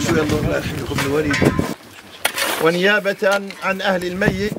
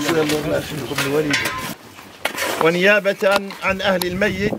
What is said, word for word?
ونيابة عن أهل الميت